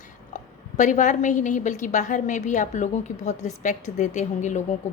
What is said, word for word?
परिवार में ही नहीं बल्कि बाहर में भी आप लोगों की बहुत रिस्पेक्ट देते होंगे, लोगों को